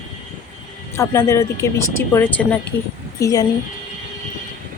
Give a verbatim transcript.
আপনাদের ওদিকে বৃষ্টি পড়েছে নাকি কি জানি।